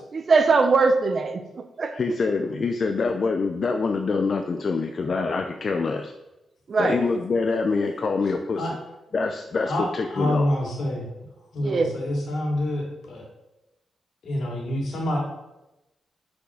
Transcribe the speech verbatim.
He said something worse than that. He said he said that wouldn't that wouldn't have done nothing to me because I, I could care less. Right. So he looked dead at me and called me a pussy. I, that's that's I, what ticked me off. I'm gonna say, I'm yeah. gonna say it sound good, but you know, you somebody